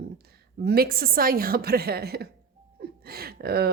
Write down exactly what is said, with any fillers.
mix सा यहाँ पर है